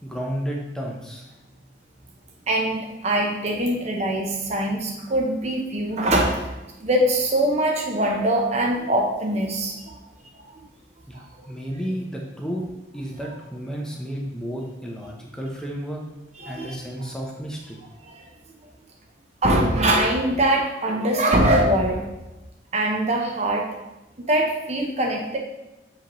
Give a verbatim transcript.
grounded terms. And I didn't realize science could be viewed with so much wonder and openness. Yeah, maybe the truth is that humans need both a logical framework and a sense of mystery. A mind that understands the world and the heart that feel connected.